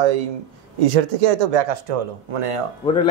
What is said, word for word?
ইসের থেকে হয়তো ব্যাক আসতে হলো, মানে